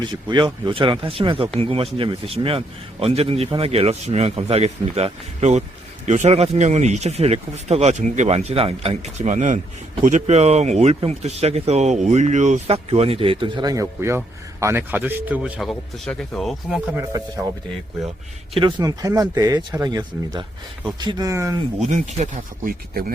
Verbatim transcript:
싶고요. 이 차량 타시면서 궁금하신 점 있으시면 언제든지 편하게 연락 주시면 감사하겠습니다. 그리고 이 차량 같은 경우는 이천칠 에코부스터가 전국에 많지는 않, 않겠지만은 보조병 오일팬부터 시작해서 오일류 싹 교환이 되어 있던 차량이었고요. 안에 가죽 시트부 작업부터 시작해서 후방 카메라까지 작업이 되어 있고요. 키로수는 팔만 대의 차량이었습니다. 키는 모든 키가 다 갖고 있기 때문에